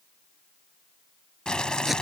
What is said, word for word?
(no speech)